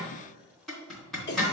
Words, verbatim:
(no speech)